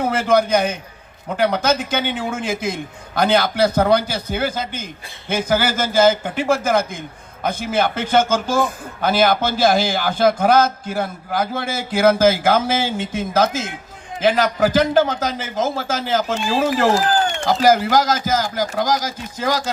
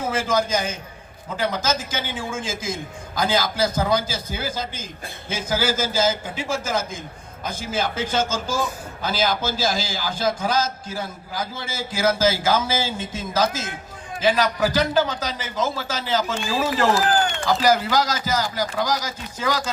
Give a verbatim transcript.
उमेदवार जे आहे मोठ्या मताधिक्याने निवडून येतील आणि आपल्या सर्वांच्या सेवेसाठी हे सगळेजण जे आहे कटिबद्ध राहतील अशी मी अपेक्षा करतो। आणि आपण जे आहे आशा खरात, किरण राजवाडे, किरणताई गामणे, नितीन दातीर यांना प्रचंड मतांनी बहुमतांनी आपण निवडून देऊन आपल्या विभागाच्या आपल्या प्रभागाची सेवा